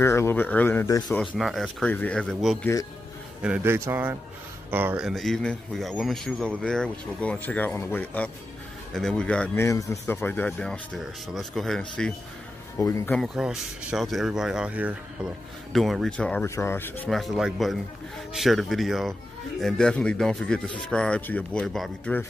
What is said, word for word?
Here a little bit early in the day, so it's not as crazy as it will get in the daytime or in the evening. We got women's shoes over there, which we'll go and check out on the way up. And then we got men's and stuff like that downstairs. So let's go ahead and see what we can come across. Shout out to everybody out here hello, doing retail arbitrage. Smash the like button, share the video, and definitely don't forget to subscribe to your boy Bobby Thrift.